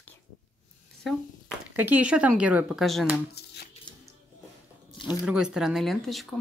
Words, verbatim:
Все. Какие еще там герои, покажи нам. С другой стороны ленточку.